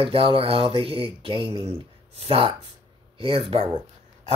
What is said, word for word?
Dollar Alley Gaming Socks, Hillsboro.